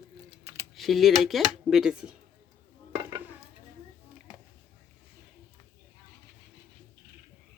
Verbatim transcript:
শিলে রেখে বেটেছি।